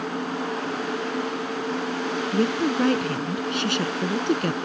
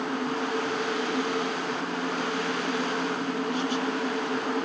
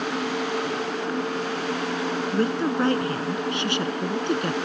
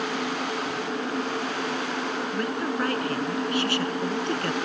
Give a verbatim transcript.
With the right hand, she shuffled it together